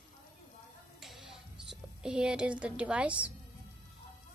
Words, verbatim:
So here is the device.